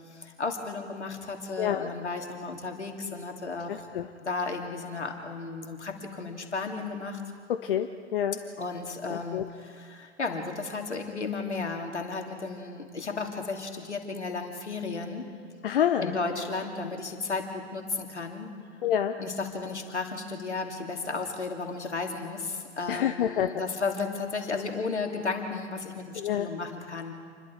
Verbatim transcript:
Ausbildung gemacht hatte und Ja. dann war ich noch mal unterwegs und hatte auch Klasse. da irgendwie so 'ne ähm, so 'n Praktikum in Spanien gemacht. Okay, ja. Und, Sehr ähm, gut. ja, dann wird das halt so irgendwie immer mehr und dann halt mit dem ich habe auch tatsächlich studiert wegen der langen Ferien in Aha. Deutschland, damit ich die Zeit gut nutzen kann. Ja. Und ich dachte, wenn ich Sprachen studiere, habe ich die beste Ausrede, warum ich reisen muss. Ähm, das war so tatsächlich also ohne Gedanken, was ich mit dem Ja. Studium machen kann.